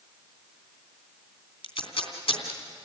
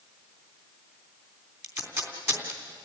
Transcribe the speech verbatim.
(no speech)